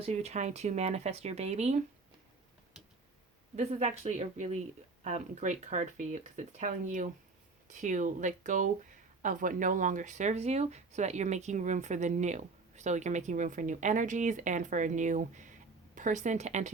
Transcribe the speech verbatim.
Those of you trying to manifest your baby, this is actually a really um, great card for you, because it's telling you to let go of what no longer serves you so that you're making room for the new. So you're making room for new energies and for a new person to enter